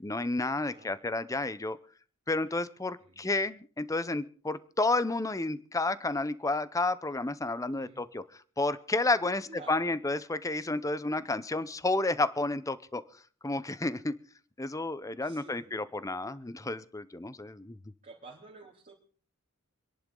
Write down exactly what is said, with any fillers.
no hay nada de qué hacer allá. Y yo, pero entonces, ¿por qué? Entonces, en, por todo el mundo y en cada canal y cada, cada programa están hablando de Tokio. ¿Por qué la Gwen Stefani entonces fue que hizo entonces una canción sobre Japón en Tokio? Como que eso, ella no se inspiró por nada. Entonces, pues yo no sé. Capaz no le gustó.